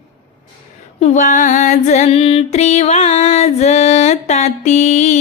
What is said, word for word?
वाजंत्री वाजताती